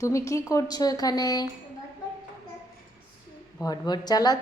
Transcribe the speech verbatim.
তুমি কি করছো এখানে? ভটভট চালাচ্ছ?